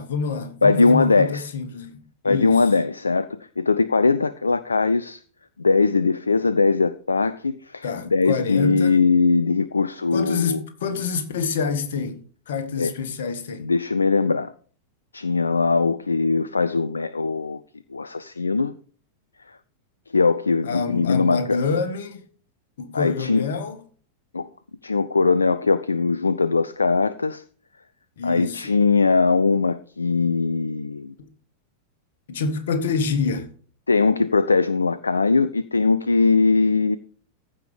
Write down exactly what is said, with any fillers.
Vamos lá. Vai de um a dez. Vai de um a dez, certo? Então tem quarenta lacaios, dez de defesa, dez de ataque, tá, dez quarenta. De, de recurso. Quantos, quantos especiais tem? Cartas é, especiais tem? Deixa eu me lembrar. Tinha lá o que faz o, o, o assassino, que é o que... A, a Madame, o Coronel... Tinha o, tinha o Coronel, que é o que junta duas cartas. Isso. Aí tinha uma que... Tinha um que protegia. Tem um que protege um lacaio e tem um que